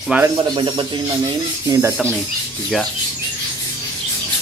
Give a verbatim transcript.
Kemarin pada banyak bantuin nanyain, nih datang nih tiga.